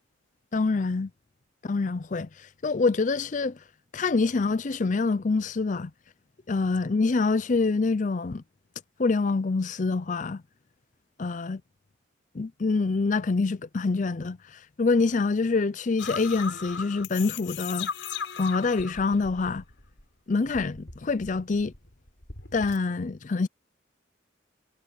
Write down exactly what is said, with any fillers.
当然，当然会。就我觉得是看你想要去什么样的公司吧。呃，你想要去那种互联网公司的话，呃，嗯，那肯定是个很卷的。如果你想要就是去一些 agency，就是本土的广告代理商的话，门槛会比较低，但